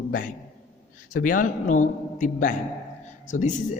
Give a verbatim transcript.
bank. So we all know the bank. So this is